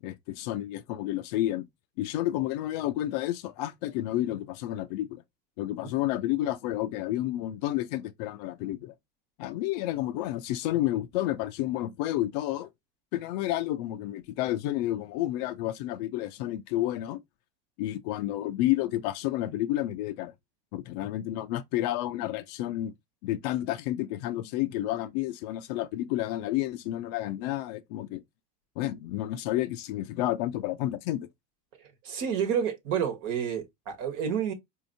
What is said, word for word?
este, Sony, y es como que lo seguían. Y yo como que no me había dado cuenta de eso hasta que no vi lo que pasó con la película. Lo que pasó con la película fue, ok, había un montón de gente esperando la película. A mí era como que, bueno, si Sony me gustó, me pareció un buen juego y todo, pero no era algo como que me quitaba el sueño y digo como, uh, mirá que va a ser una película de Sonic, qué bueno. Y cuando vi lo que pasó con la película me quedé cara, porque realmente no, no esperaba una reacción de tanta gente quejándose y que lo hagan bien. Si van a hacer la película, háganla bien, si no, no la hagan nada. Es como que, bueno, no, no sabía qué significaba tanto para tanta gente. Sí, yo creo que, bueno, eh, en un